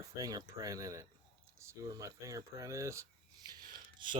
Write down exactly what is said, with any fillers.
fingerprint in it. See where my fingerprint is? So